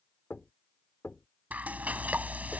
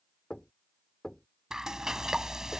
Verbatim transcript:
(no speech)